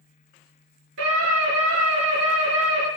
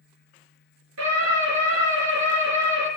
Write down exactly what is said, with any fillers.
(no speech)